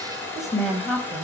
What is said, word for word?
This man Hopkins